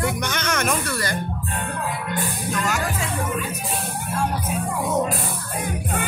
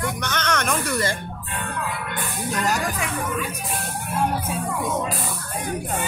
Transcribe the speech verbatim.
Big Mouth, uh-uh, don't do that. You know I don't take no pictures. I don't take no pictures.